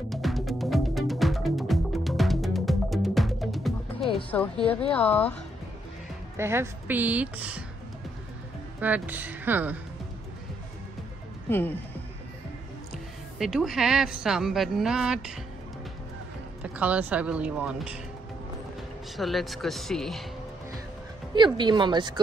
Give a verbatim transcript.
Okay, so here we are. They have beets, but huh hmm they do have some, but not the colors I really want. So let's go see. Your bee mama's good.